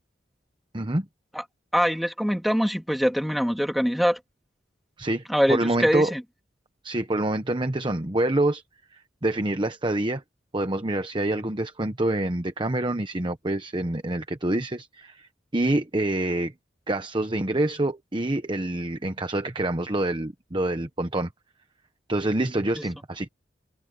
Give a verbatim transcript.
Ujú. Ah, ahí les comentamos y pues ya terminamos de organizar. Sí, A ver, por el ellos qué momento, dicen. sí, por el momento en mente son vuelos, definir la estadía. Podemos mirar si hay algún descuento en Decameron y si no, pues en, en el que tú dices. Y eh, gastos de ingreso y el, en caso de que queramos lo del, lo del pontón. Entonces, listo, Justin. Listo. Así.